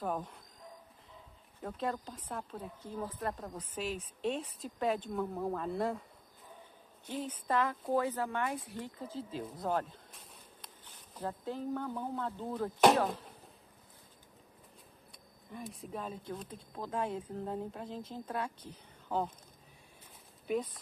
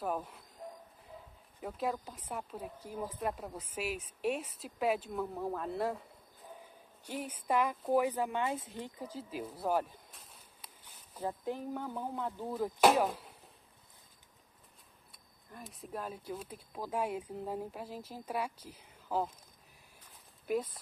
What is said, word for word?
pessoal, eu quero passar por aqui e mostrar para vocês este pé de mamão anã, que está a coisa mais rica de Deus. Olha, já tem mamão maduro aqui, ó. Ai, esse galho aqui, eu vou ter que podar ele, que não dá nem pra gente entrar aqui, ó. Pessoal,